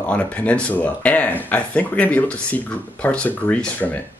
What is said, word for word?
on a peninsula. And I think we're gonna be able to see parts of Greece from it.